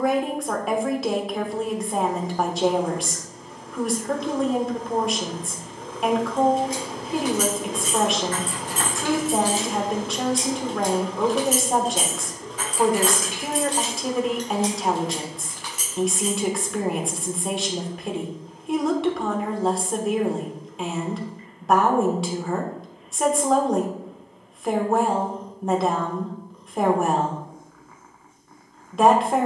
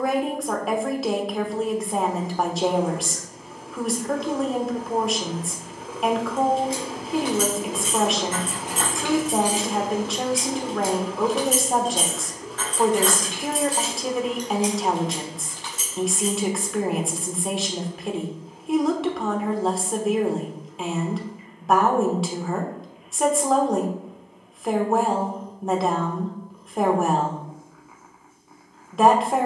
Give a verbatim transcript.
Ratings are every day carefully examined by jailers, whose Herculean proportions and cold, pitiless expression prove them to have been chosen to reign over their subjects for their superior activity and intelligence. He seemed to experience a sensation of pity. He looked upon her less severely, and, bowing to her, said slowly, "Farewell, Madame, farewell." That farewell